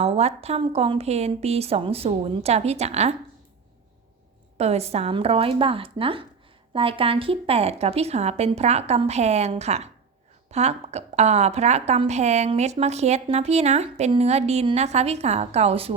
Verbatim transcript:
วัดถ้ำกองเพลปีสองสิบจ้ะพี่จ๋าเปิดสามร้อยบาทนะรายการที่แปดกับพี่ขาเป็นพระกำแพงค่ะพระอ่าพระกำแพงเม็ดมะเข็ดนะพี่นะเป็นเนื้อดินนะคะพี่ขาเก่าสวย